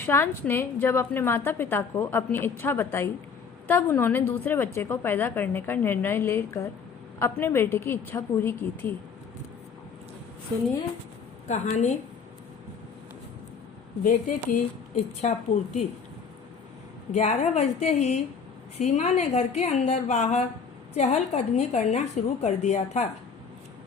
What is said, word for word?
शांश ने जब अपने माता पिता को अपनी इच्छा बताई तब उन्होंने दूसरे बच्चे को पैदा करने का निर्णय लेकर अपने बेटे की इच्छा पूरी की थी। सुनिए कहानी बेटे की इच्छा पूर्ति। ग्यारह बजते ही सीमा ने घर के अंदर बाहर चहलकदमी करना शुरू कर दिया था।